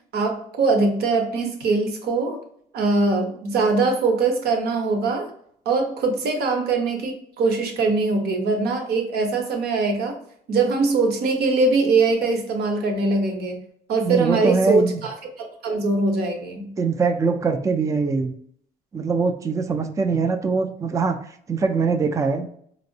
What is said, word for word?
आपको अधिकतर अपने स्किल्स को अ, ज़्यादा फ़ोकस करना होगा और खुद से काम करने की कोशिश करनी होगी, वरना एक ऐसा समय आएगा जब हम सोचने के लिए भी एआई का इस्तेमाल करने लगेंगे और नहीं, फिर वो तो हमारी है। सोच काफ़ी हद कमज़ोर हो जाएगी। इनफैक्ट लोग करते भी हैं यही, मतलब वो चीजें समझते नहीं है ना, तो वो मतलब हाँ, इनफैक्ट मैंने देखा है